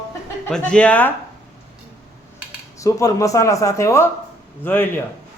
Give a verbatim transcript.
ભજીયા super મસાલા સાથે હો, જોઈ લ્યો.